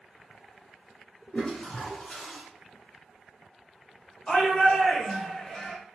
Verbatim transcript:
Are you ready?